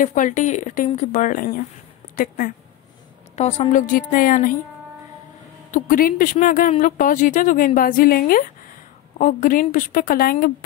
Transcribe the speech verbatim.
Difficulty team की बढ़ रही है। देखते हैं टॉस हम लोग जीतते हैं या नहीं। तो ग्रीन पिच में अगर हम लोग टॉस जीते तो गेंदबाजी लेंगे और ग्रीन पिच पे कलाएंगे